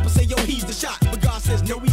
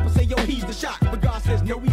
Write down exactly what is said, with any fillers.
Say yo, he's the shot, but God says no, he